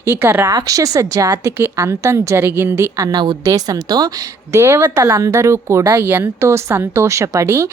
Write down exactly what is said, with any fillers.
ఇక రాక్షస జాతికి అంతం జరిగింది అన్న ఉద్దేశంతో దేవతలందరూ కూడా ఎంతో సంతోషపడి